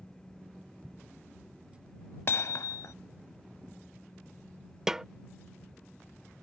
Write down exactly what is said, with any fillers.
(no speech)